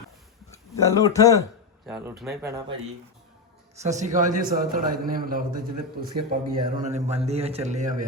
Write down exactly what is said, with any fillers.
ਚੱਲ ਉੱਠ ਚੱਲ ਉੱਠਣਾ ਹੀ ਪੈਣਾ ਭਾਜੀ। ਸਤਿ ਸ਼੍ਰੀ ਅਕਾਲ ਜੀ, ਸਾਥ ਤੁਹਾਡਾ ਅੱਜ ਨੇ ਵਲੌਗ ਦੇ ਜਿਹੜੇ ਪੁੱਛ ਕੇ ਪੱਗ ਯਾਰ ਉਹਨਾਂ ਨੇ ਬੰਨ ਲਈ ਆ, ਚੱਲੇ ਆ